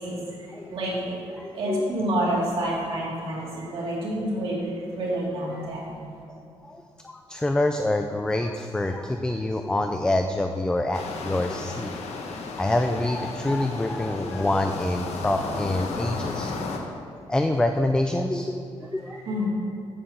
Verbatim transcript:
It's like it's modern sci-fi and fantasy, but I do enjoy a good thriller now and then. Thrillers are great for keeping you on the edge of your your seat. I haven't read a truly gripping one in pro- in ages. Any recommendations?